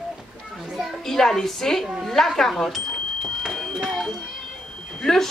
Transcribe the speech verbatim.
Il a laissé la carotte. Le